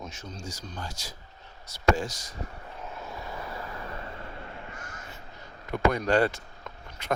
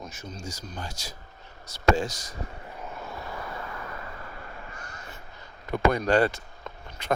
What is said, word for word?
consume this much space to a point that